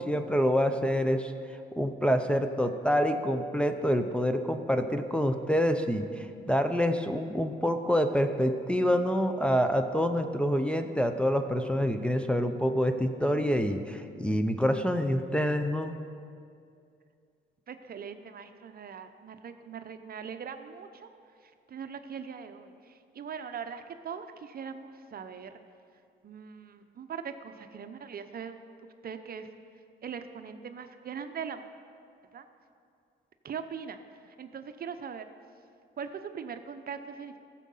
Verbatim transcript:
siempre lo voy a hacer. Es un placer total y completo el poder compartir con ustedes y darles un, un poco de perspectiva, ¿no? a, a todos nuestros oyentes, a todas las personas que quieren saber un poco de esta historia y, y mi corazón es de ustedes, ¿no? Excelente, maestro. Me, me, me alegra mucho tenerlo aquí el día de hoy. Y bueno, la verdad es que todos quisiéramos saber mmm, un par de cosas. Queremos en realidad saber usted, que es el exponente más grande de la música, ¿verdad? ¿Qué opina? Entonces quiero saber, ¿cuál fue su primer contacto